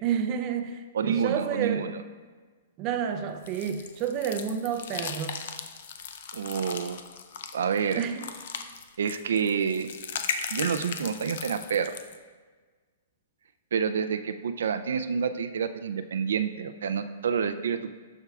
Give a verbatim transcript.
O Yo ninguno, soy o ninguno. el... No, no, yo sí, yo soy del mundo perros. Uh, a ver, es que yo en los últimos años era perro, pero desde que, pucha, tienes un gato y este gato es independiente, o sea, no solo le escribes